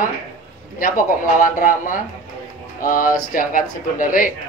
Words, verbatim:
Nyapa kok melawan Rama, uh, sedangkan sebenarnya